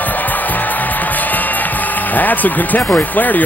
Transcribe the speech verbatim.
Add some contemporary flair to your